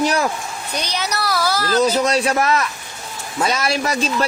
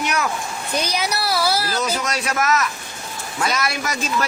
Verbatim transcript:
nyo. Si ano? Niluso kayo sa baha. Malalim pag